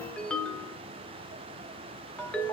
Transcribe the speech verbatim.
(no speech)